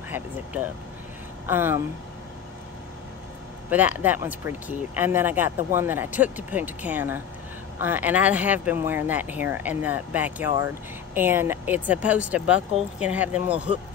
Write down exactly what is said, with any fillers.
I have it zipped up. Um, but that, that one's pretty cute. And then I got the one that I took to Punta Cana. Uh, and I have been wearing that here in the backyard. And it's supposed to buckle, you know, have them little hook